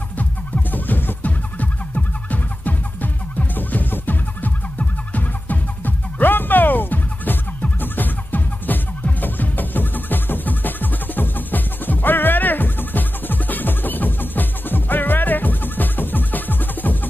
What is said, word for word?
(no speech)